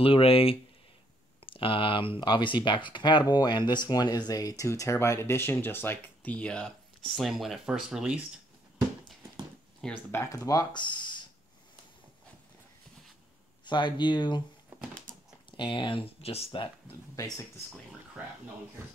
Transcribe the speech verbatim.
Blu-ray, um, obviously backwards compatible, and this one is a two terabyte edition, just like the uh, Slim when it first released. Here's the back of the box, side view, and just that basic disclaimer crap. No one cares